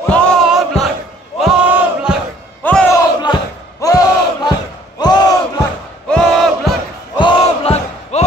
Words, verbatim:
All black, all black, all black, all black, all black, all black, all black, all black.